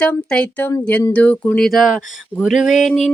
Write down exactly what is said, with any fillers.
ತೈತಂ ತೈತಂ ಎಂದು ಕುಣಿದ ಗುರುವೇ ನಿನ್ನ